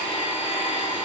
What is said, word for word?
(no speech)